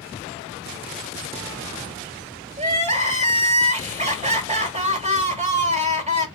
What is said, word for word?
(no speech)